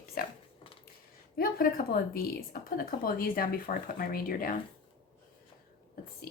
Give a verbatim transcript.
So maybe I'll put a couple of these. I'll put a couple of these down before I put my reindeer down. Let's see.